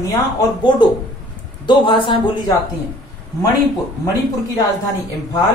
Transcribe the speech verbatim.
और बोडो दो भाषाएं बोली जाती हैं। मणिपुर मणिपुर की राजधानी इम्फाल